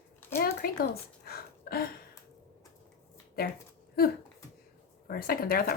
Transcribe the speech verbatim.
Yeah, crinkles. There. Whew. For a second there, I thought